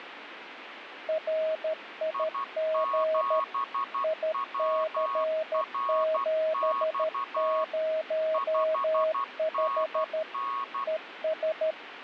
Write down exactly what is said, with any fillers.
(no speech)